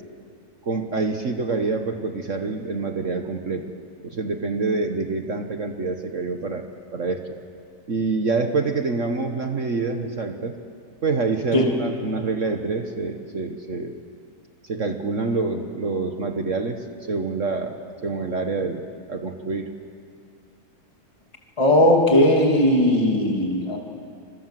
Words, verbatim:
con, ahí sí tocaría pues cotizar el, el material completo. Entonces depende de, de qué tanta cantidad se cayó para, para esto. Y ya después de que tengamos las medidas exactas, pues ahí se hace una, una regla de tres, se, se, se, se calculan los, los materiales según, la, según el área de, a construir. Ok.